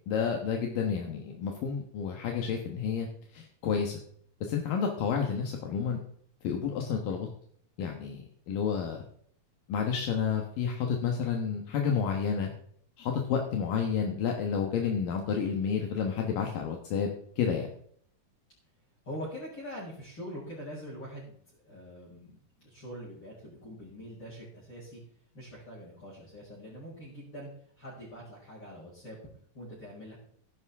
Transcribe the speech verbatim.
ده ده جدًا يعني مفهوم وحاجة شايف إن هي كويسة، بس أنت عندك قواعد لنفسك عمومًا في قبول أصلًا الطلبات؟ يعني اللي هو معلش أنا في حاطط مثلًا حاجة معيّنة، حاطط وقت معيّن، لأ لو جالي من عن طريق الmail غير لمّا حد يبعت لي على الواتساب، كده يعني. هو كده، كده يعني في الشغل وكده لازم الواحد آمم، الشغل اللي بيتبعت له بيكون بالmail ده شيء أساسي، مش محتاجة نقاش أساسًا، لإن ممكن جدًا حد يبعت لك حاجة على واتساب وأنت تعملها.